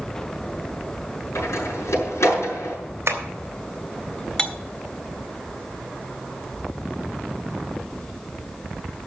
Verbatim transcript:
(no speech)